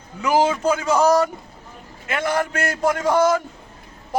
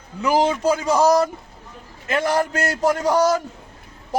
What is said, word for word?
নূর পরিবহন, এলআরবি পরিবহন।